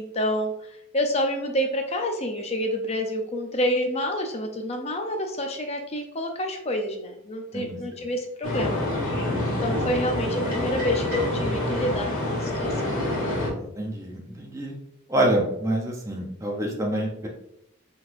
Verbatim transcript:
Então, eu só me mudei pra cá, assim, eu cheguei do Brasil com três malas, estava tudo na mala, era só chegar aqui e colocar as coisas, né, não ti não Entendi. tive esse problema. Então foi realmente a primeira vez que eu tive que lidar com essa situação. Entendi, entendi. Olha, mas assim, talvez também pe